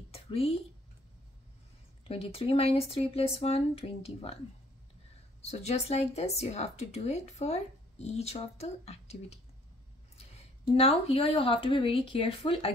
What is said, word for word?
three. twenty-three minus three plus one, twenty-one. So just like this, you have to do it for each of the activity. Now here you have to be very careful.